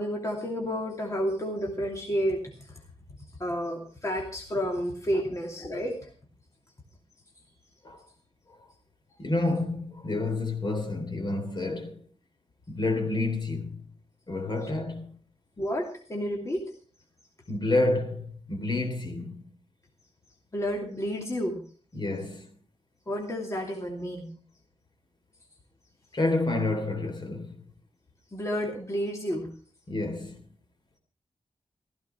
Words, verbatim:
We were talking about how to differentiate uh, facts from fakeness, right? You know, there was this person, he once said, blood bleeds you. Ever heard that? What? Can you repeat? Blood bleeds you. Blood bleeds you. Yes. What does that even mean? Try to find out for yourself. Blood bleeds you. Yes.